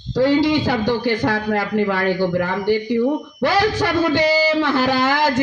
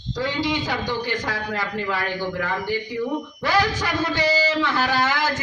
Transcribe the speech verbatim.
तो इन्हीं शब्दों के साथ मैं अपनी वाणी को विराम देती हूँ। बोल सद्गुरुदेव महाराज।